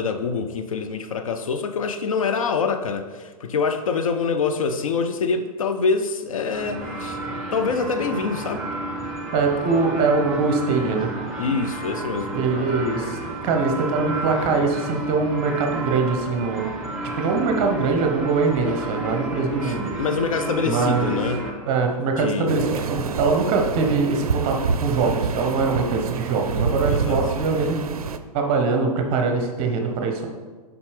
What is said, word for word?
da Google, que infelizmente fracassou, só que eu acho que não era a hora, cara, porque eu acho que talvez algum negócio assim hoje seria talvez é, talvez até bem-vindo, sabe? É o, é o Google Stadia, né? Isso, esse mesmo. Eles, cara, eles tentaram emplacar isso sem ter um mercado grande assim, no, tipo, não um mercado grande, a Google é imensa, é a maior empresa do mundo. Mas um mercado estabelecido, Mas, né? É, o mercado Sim. estabelecido, tipo, ela nunca teve esse contato com jogos, ela não era uma empresa de jogos, agora eles mostram já vem trabalhando, preparando esse terreno para isso